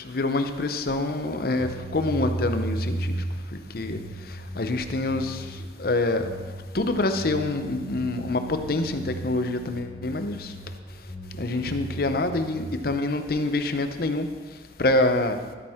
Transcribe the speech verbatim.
virou uma expressão é, comum até no meio científico, porque a gente tem os, é, tudo para ser um, um, uma potência em tecnologia também, mas a gente não cria nada e, e também não tem investimento nenhum para